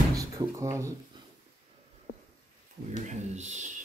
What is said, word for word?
This coat closet. Where has